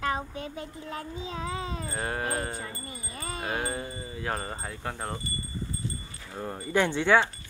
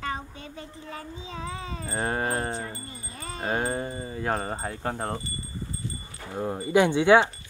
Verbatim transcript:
tàu bé bé đi làm nhá ờ ờ giờ là hai con tàu ừ ít đèn gì thế